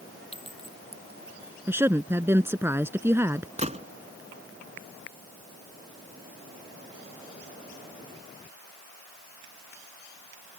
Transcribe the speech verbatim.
I shouldn't have been surprised if you had.